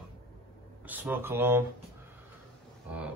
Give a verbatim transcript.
smoke alarm. Uh,